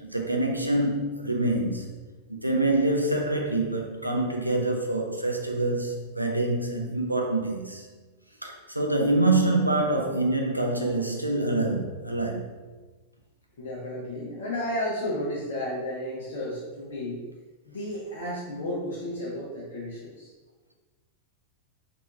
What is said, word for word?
the connection remains. They may live separately but come together for festivals, weddings, and important days. So the emotional part of Indian culture is still alive. alive. Definitely. And I also noticed that the youngsters today they ask more questions about the traditions.